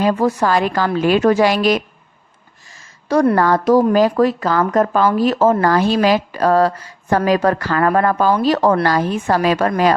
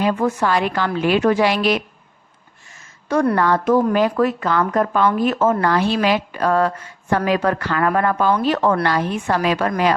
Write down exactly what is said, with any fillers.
हैं वो सारे काम लेट हो जाएंगे, तो ना तो मैं कोई काम कर पाऊँगी और ना ही मैं आ, समय पर खाना बना पाऊँगी और ना ही समय पर मैं